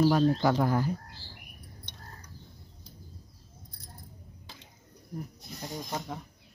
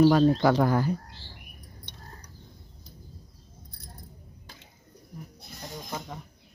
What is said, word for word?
बाहर निकल रहा है। अरे ऊपर का